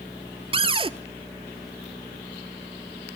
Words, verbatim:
(no speech)